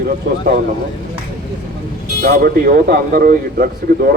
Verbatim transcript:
చూస్తా ఉన్నాము. కాబట్టి యువత అందరూ ఈ డ్రగ్స్కి దూరం